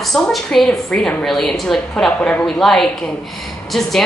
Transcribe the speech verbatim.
So much creative freedom really, and to like put up whatever we like and just dance.